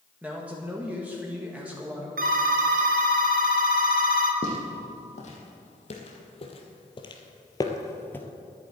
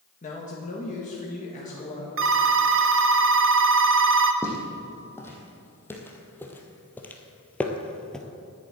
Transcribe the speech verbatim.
Now, it's of no use for you to ask a lot of...